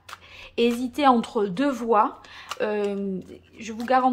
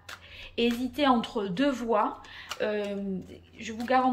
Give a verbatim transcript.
hésiter entre deux voies, euh, je vous garantis